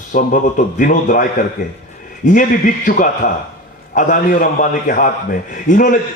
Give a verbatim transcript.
संभवतः तो विनोद राय करके, ये भी बिक चुका था अदानी और अंबानी के हाथ में। इन्होंने